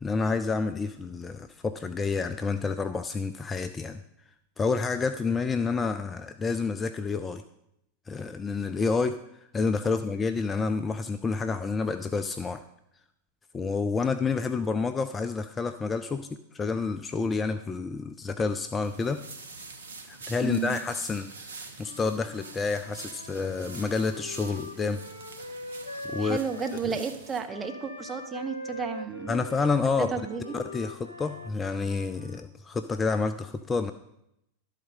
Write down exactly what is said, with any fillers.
ان انا عايز اعمل ايه في الفتره الجايه، يعني كمان ثلاثة اربعة سنين في حياتي يعني. فاول حاجه جت في دماغي ان انا لازم اذاكر الاي اي، لان الاي اي لازم ادخله في مجالي، لان انا ملاحظ ان كل حاجه حوالينا بقت ذكاء اصطناعي. و- وانا كمان بحب البرمجه، فعايز ادخلها في مجال شخصي شغال شغلي يعني في الذكاء الاصطناعي وكده. بيتهيألي ان ده هيحسن مستوى الدخل بتاعي، حاسس آه، مجالات الشغل قدام. حلو بجد. ولقيت لقيت كورسات يعني تدعم وانا فعلا اه الخطط ابتديت دي. دلوقتي خطه، يعني خطه كده، عملت خطه